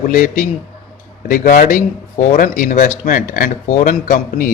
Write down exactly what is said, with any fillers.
regulating regarding foreign investment and foreign companies